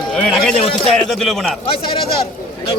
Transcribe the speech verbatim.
লাগাই যাবো তুই চার হাজার দিলে বোনার চার হাজার